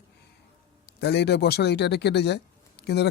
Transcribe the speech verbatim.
তাহলে এটা বসালে এটা এটা কেটে যায়, কিন্তু